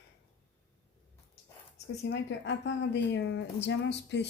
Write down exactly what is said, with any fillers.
Parce que c'est vrai qu'à part des euh, diamants spéciaux,